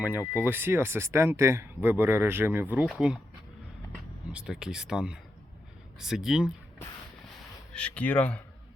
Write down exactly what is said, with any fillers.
В полосі, асистенти, вибори режимів руху. Ось такий стан сидінь, шкіра.